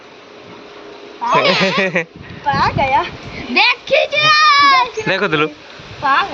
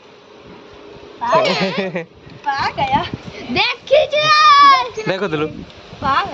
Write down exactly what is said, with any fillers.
देखो